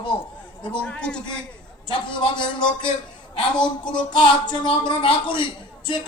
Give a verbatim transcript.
এবং প্রতিটি জাতীয়তাবাদের লোকের এমন কোন কাজ যেন আমরা না করি যে